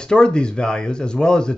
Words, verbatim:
stored these values as well as the